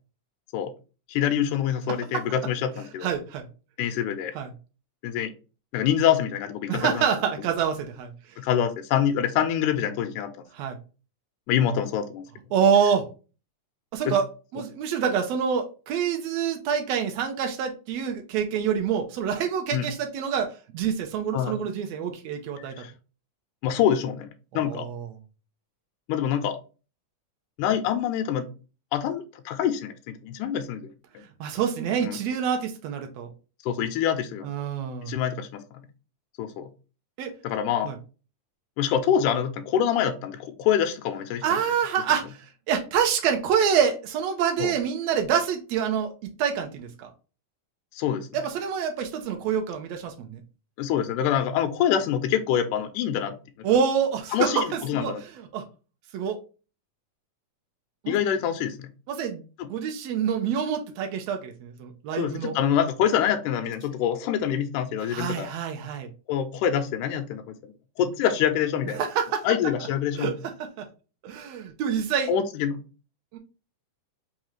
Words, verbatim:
そう、左後ろの子に誘われて部活も一緒だったんですけど、はいはい。テニス部で、はい。全然、なんか人数合わせみたいな感じで僕行かされたんですよ、当時。数合わせで、はい。数合わせでさんにんあれさんにんグループじゃ当時いけなかったんす。はい。ま、今も多分そうだと思うんすけど。ああ。そっか、もそう。むしろだからそのクイズ大会に参加したっていう経験よりも、そのライブを経うん。験したっていうのが、人生その後のその後のはい。人生に大きく影響を与えたと。ま、そうでしょうね。あなんかあ。ま、でもなんか、ないあんまね、多分、あたんた高いしね、普通にいちまんぐらいするんで、はい。ま、そうっすね、うん。一流のアーティストとなると。そうそう、一流アーティストうがーん。いちまんえんとかしますからね。そうそう。え、だからまあ、はい。もしくは当時あれだったコロナ前だったんで、こ声出しとかもめっちゃできああ、たんで、はあ、いや、確かに声、その場でそう。みんなで出すっていうあの一体感っていうんですか？そうですね。やっぱそれもやっぱ一つの高揚感を生み出しますもんね。う、そうですね。だからなんかあの声出すのって結構やっぱあの、いいんだなっていう、なんか、おお、あ、す楽しいことなんだな。ごい。あ、すご。意外とあれ楽しいですね。まさにご自身の身をもって体験したわけですね、そのラそうですね、ちょっとイブの。あのなんかこいつら何やってんだみたいなちょっとこう冷めた目で見てたんすけど、自分とか。はいはいはい。この声出して何やってんだこいつら、こっちが主役でしょみたいな。アイドルが主役でしょみたいな。でも実際ん、際